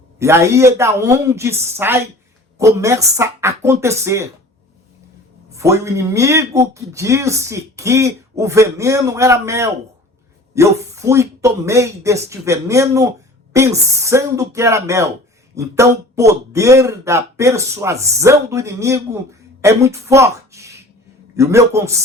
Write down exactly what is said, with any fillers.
E aí é da onde sai, começa a acontecer. Foi o inimigo que disse que o veneno era mel. Eu fui, tomei deste veneno pensando que era mel. Então o poder da persuasão do inimigo é muito forte. E o meu conselho